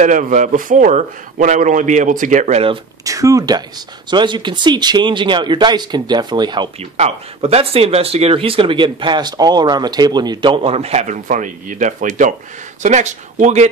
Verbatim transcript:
instead of uh, before, when I would only be able to get rid of two dice. So as you can see, changing out your dice can definitely help you out. But that's the investigator. He's going to be getting passed all around the table, and you don't want him to have it in front of you. You definitely don't. So next, we'll get